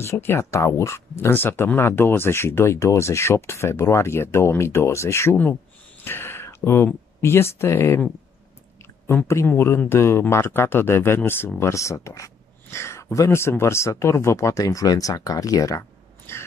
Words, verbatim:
Zodia Taur, în săptămâna douăzeci și doi douăzeci și opt februarie două mii douăzeci și unu, este în primul rând marcată de Venus în Vărsător. Venus în Vărsător vă poate influența cariera,